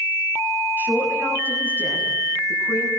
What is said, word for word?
Shortly after his death, the Queen